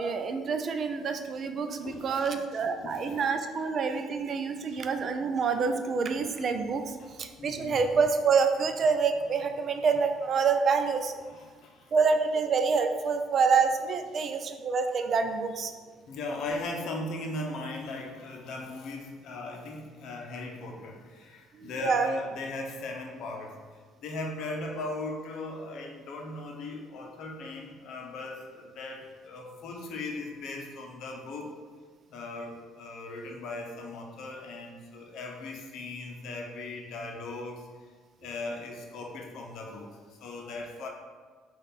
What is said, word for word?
interested in the storybooks because uh, in our school everything they used to give us only moral stories like books which will help us for the future, like we have to maintain like moral values, so that it is very helpful for us. We- they used to give us like that books. Yeah, I had something in my mind like uh, the movies. Uh, I think uh, Harry Potter. There, Yeah. uh, they have seven parts. They have read about. Uh, I don't know the author name, uh, but that uh, full series is based on the book uh, uh, written by some author, and so every scenes, every dialogues uh, is copied from the books. So that's why